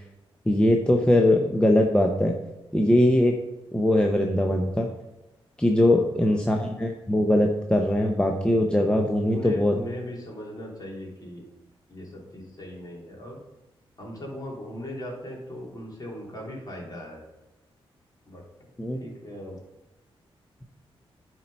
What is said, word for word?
ये तो फिर गलत बात है। यही एक वो है वृंदावन का, कि जो इंसान है वो गलत कर रहे हैं, बाकी वो जगह भूमि तो उन्हें बहुत। उन्हें भी समझना चाहिए कि ये सब चीज़ सही नहीं है। और हम सब वहाँ घूमने जाते हैं तो उनसे उनका भी फायदा है। बट ठीक है अब।